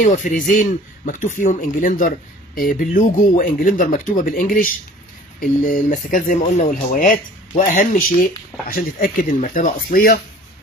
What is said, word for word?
وفريزين مكتوب فيهم انجلندر باللوجو وانجلندر مكتوبه بالانجلش، المسكات زي ما قلنا والهوايات، واهم شيء عشان تتاكد ان المرتبه اصليه